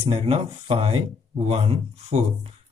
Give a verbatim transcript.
five one four.